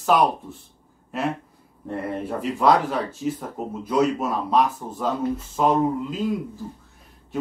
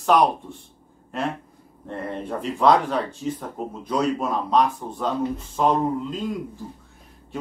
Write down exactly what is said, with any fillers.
saltos, né? É, já vi vários artistas como Joey Bonamassa usando um solo lindo